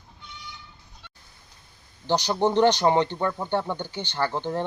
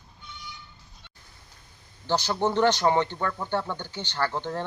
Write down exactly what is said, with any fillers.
দর্শক বন্ধুরা, সময় টিপার পর্দায় আপনাদেরকে স্বাগত জানাই।